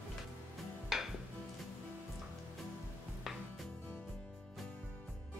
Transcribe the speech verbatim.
(no speech)